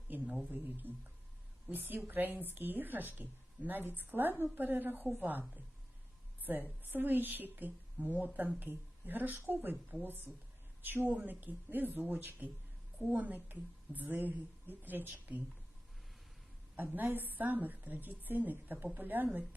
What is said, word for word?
і Новий рік. Усі українські іграшки навіть складно перерахувати. Це свищики, мотанки, іграшковий посуд, човники, візочки, коники, дзиги, вітрячки. Одна із самих традиційних та популярних